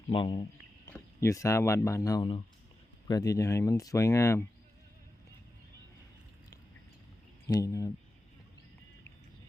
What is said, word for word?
มองอยู่ซาวัดบ้านเฮาเนาะเพื่อที่จะให้มันสวยงามนี่นะครับ